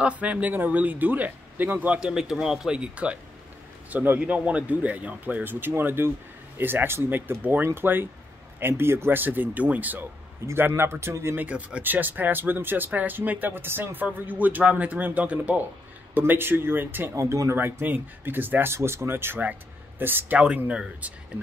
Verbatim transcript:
fam, they're going to really do that. They're going to go out there and make the wrong play, get cut. So, no, you don't want to do that, young players. What you want to do is actually make the boring play and be aggressive in doing so. You got an opportunity to make a, a chest pass, rhythm chest pass, you make that with the same fervor you would driving at the rim, dunking the ball. But make sure you're intent on doing the right thing, because that's what's going to attract the scouting nerds and the